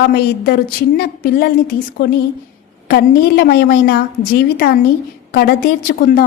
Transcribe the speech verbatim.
ఆమె ఇద్దరు చిన్న పిల్లల్ని తీసుకొని కన్నీళ్లమయమైన జీవితాన్ని కడతీర్చుకుందాం